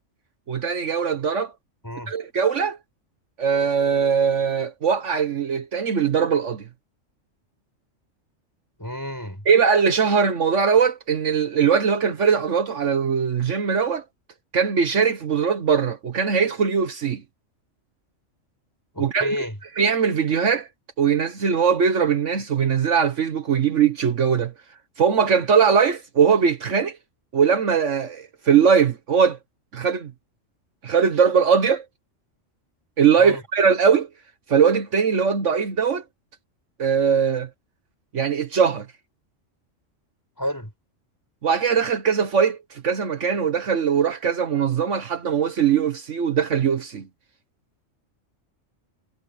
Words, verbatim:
وتاني جوله اتضرب. في مم. تالت جوله آه وقع التاني بالضربه القاضيه. مم. ايه بقى اللي شهر الموضوع دوت؟ ان ال- الواد اللي هو كان فارد عضلاته على الجيم دوت كان بيشارك في بطولات بره، وكان هيدخل يو اف سي، وكان اوكي. بيعمل فيديوهات وينزل وهو بيضرب الناس وبينزلها على الفيسبوك ويجيب ريتش والجو ده. فهم كان طالع لايف وهو بيتخانق، ولما في اللايف هو خد خد الضربه القاضيه، اللايف مم. فايرال قوي. فالواد التاني اللي هو الضعيف دوت آه يعني اتشهر، حلو. وبعد كده دخل كذا فايت في كذا مكان، ودخل وراح كذا منظمه لحد ما وصل اليو اف سي ودخل اليو اف سي.